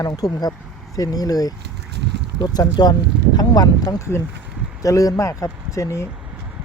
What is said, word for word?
หนองทุ่มครับเส้นนี้เลยรถสัญจรทั้งวันทั้งคืนเจริญมากครับเส้นนี้